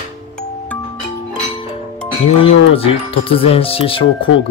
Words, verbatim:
乳幼児突然死症候群